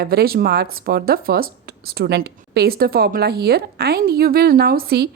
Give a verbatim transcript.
average marks for the first student. Paste the formula here and you will now see